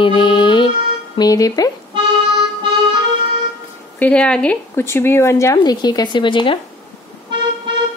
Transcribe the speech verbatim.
मेरे मेरे पे फिर है आगे कुछ भी अंजाम, देखिए कैसे बजेगा।